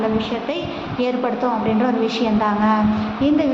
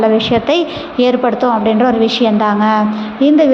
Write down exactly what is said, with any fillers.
விஷயத்தை ஏற்படுத்தும் அப்படின்ற ஒரு விஷயந்தாங்க. இந்த